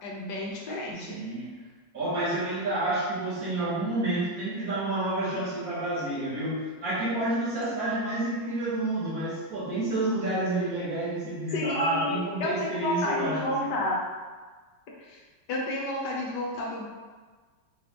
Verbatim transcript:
É bem diferente. Sim. Ó, mas eu ainda acho que você, em algum momento, tem que dar uma nova chance para Brasília, viu? Aqui pode não ser a cidade mais incrível do mundo, mas, pô, tem seus lugares ali legais de se visitar, tem Sim, como ter eu tenho experiências vontade de legais. voltar. Eu tenho vontade de voltar